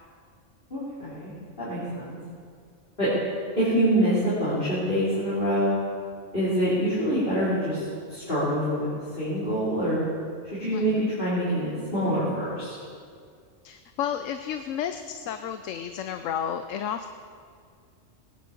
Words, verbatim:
Okay, that makes sense. But if you miss a bunch of days in a row, is it usually better to just start over with a single, or should you maybe try making it smaller first? Well, if you've missed several days in a row, it often